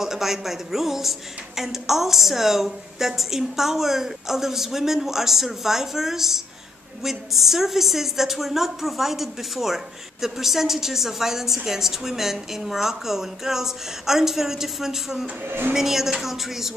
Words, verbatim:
abide by the rules, and also that empower all those women who are survivors with services that were not provided before. The percentages of violence against women in Morocco and girls aren't very different from many other countries